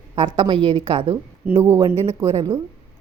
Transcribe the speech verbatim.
అర్థమయ్యేది కాదు. నువ్వు వండిన కూరలు